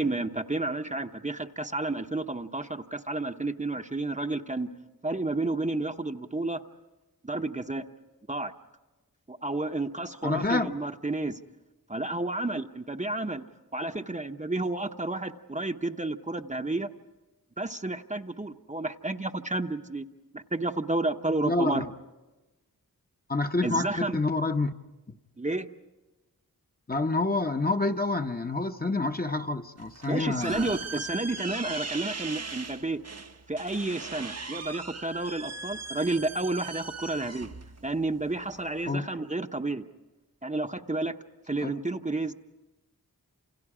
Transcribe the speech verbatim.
مبابي ما عملش حاجه. مبابي خد كاس عالم ألفين وتمنتاشر وفي كاس عالم ألفين واتنين وعشرين الراجل كان فرق ما بينه وبين انه ياخد البطوله ضربه جزاء ضاعت او انقاذ خرافي من مارتينيز. فلا هو عمل، مبابي عمل. وعلى فكره مبابي هو اكتر واحد قريب جدا للكره الذهبيه، بس محتاج بطوله. هو محتاج ياخد شامبيونز ليج، محتاج ياخد دوري ابطال اوروبا لا لا مره. انا اختلف معاك في ان هو قريب منه. ليه؟ لان هو ان هو بعيد قوي يعني. هو السنه دي ما عملش اي حاجه خالص. ماشي السنه دي السنه دي تمام. انا بكلمك ان مبابي في اي سنه يقدر ياخد فيها دوري الابطال، الراجل ده اول واحد هياخد كره ذهبيه، لان مبابي حصل عليه زخم غير طبيعي. يعني لو خدت بالك فلورنتينو بيريز